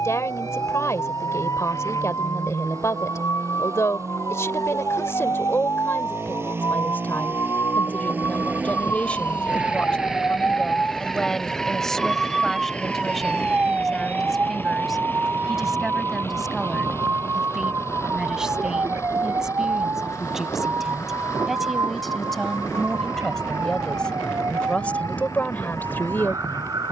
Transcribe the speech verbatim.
staring in surprise at the gay party gathering on the hill above it, although it should have been accustomed to all kinds of picnics by this time, considering the number of generations it had watched them come and go. And when, in a swift flash of intuition, he examined its fingers, he discovered them discolored with a faint reddish stain. The experience of the gypsy tent, Hetty awaited her turn with more interest than the others, and thrust her little brown hand through the opening.